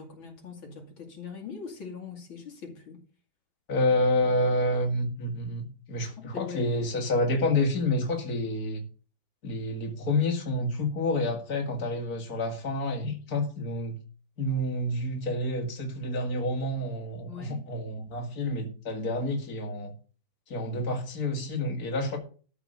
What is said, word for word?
Combien de temps? Ça dure peut-être une heure et demie ou c'est long aussi? Je sais plus. Euh, hum, hum, hum. Mais je, je crois que les, ça, ça va dépendre des films, mais je crois que les, les, les premiers sont plus courts et après, quand tu arrives sur la fin, et je pense qu'ils ont, ils ont dû caler, tu sais, tous les derniers romans en, Ouais. en, en un film et t'as le dernier qui est en, qui est en deux parties aussi. Donc, et là, je crois